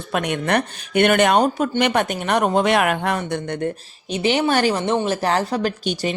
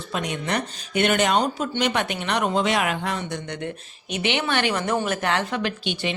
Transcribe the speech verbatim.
Use பண்ணியிருந்தேன். இதனுடைய அவுட்புட்டுமே பார்த்தீங்கன்னா ரொம்பவே அழகாக வந்திருந்தது. இதே மாதிரி வந்து உங்களுக்கு ஆல்ஃபபெட் கீ செயின்